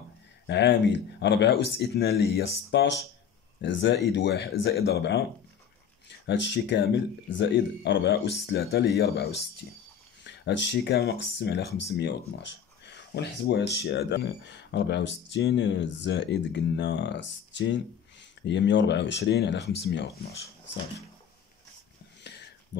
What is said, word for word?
عامل أربعة أس اثنان اللي هي ستاش زائد واحد زائد أربعة، هادشي كامل زائد أربعة أس ثلاثة اللي هي أربعة وستين، هادشي كامل مقسم على خمسمية واثناش، ونحسبو هادشي هذا أربعة وستين زائد قلنا ستين هي مية وربعة وعشرين على خمسمية واثناش صافي.